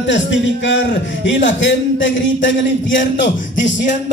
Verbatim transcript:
testificar y la gente grita en el infierno diciendo: